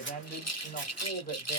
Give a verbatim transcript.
Then the, in October,